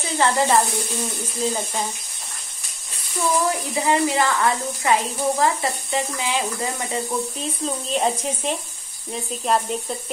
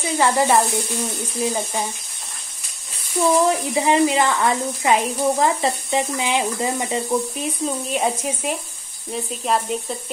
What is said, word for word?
से ज़्यादा डाल देती हूँ इसलिए लगता है। तो इधर मेरा आलू फ्राई होगा, तब तक मैं उधर मटर को पीस लूँगी अच्छे से, जैसे कि आप देख सकते हैं।